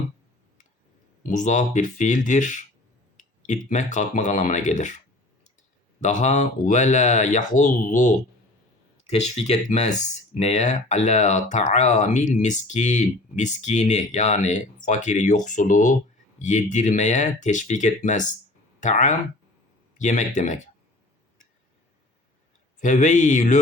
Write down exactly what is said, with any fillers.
Muzaf bir fiildir. İtmek, kalkmak anlamına gelir. Daha ve la yahullu teşvik etmez neye? Ala ta'amil miskin. Miskini yani fakiri, yoksulu yedirmeye teşvik etmez. Ta'am yemek demek. Feveylü